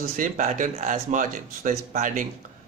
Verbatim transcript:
the same pattern as margin. So there's padding